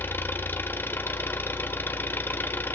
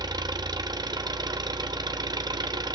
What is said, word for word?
(no speech)